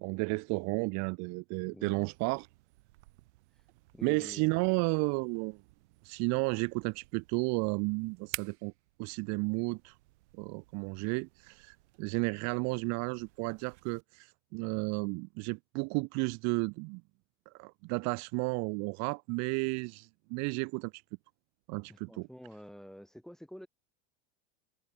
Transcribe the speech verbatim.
dans des restaurants, ou bien des, des, des lounge-bars. Mais Oui, sinon, euh, sinon j'écoute un petit peu tôt. Euh, ça dépend aussi des moods, euh, comment j'ai. Généralement, généralement, je pourrais dire que euh, j'ai beaucoup plus de, d'attachement au rap, mais, j- mais j'écoute un petit peu tout. Un petit peu tout. franchement, euh, c'est quoi, c'est quoi le